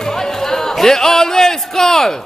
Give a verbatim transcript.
They always call.